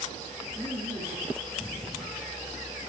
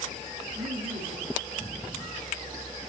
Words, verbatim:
(no speech)